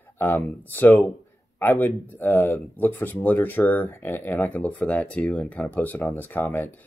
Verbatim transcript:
Um, so I would uh, look for some literature, and, and I can look for that too and kind of post it on this comment.